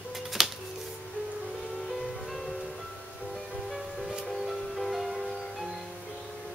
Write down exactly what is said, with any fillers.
(no speech)